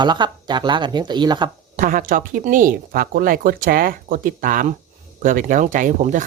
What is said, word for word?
เอาละครับจากลากันเพียงแต่อีแล้วครับถ้าหากชอบคลิปนี้ฝากกดไลค์กดแชร์กดติดตามเพื่อเป็นกำลังใจให้ผมด้วย